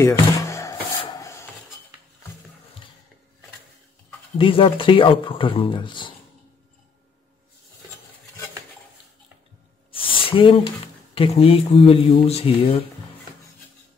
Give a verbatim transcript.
here. These are three output terminals. Same technique we will use here